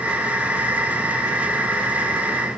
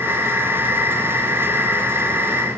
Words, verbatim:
(no speech)